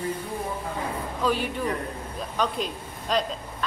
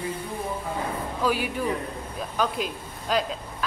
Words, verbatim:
We do all kinds of. Oh, you do? Yeah. Okay. Uh,